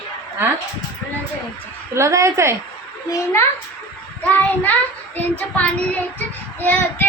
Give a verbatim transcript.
हा तुला जायचंय मी ना काय ना त्यांचं पाणी द्यायचं